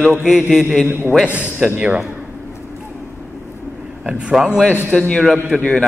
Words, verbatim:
located in Western Europe. And from Western Europe to the United